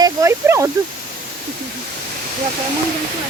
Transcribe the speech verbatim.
Pegou e pronto. Já foi muito